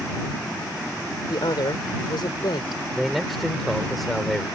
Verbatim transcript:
The other was a plate. They next installed the salvage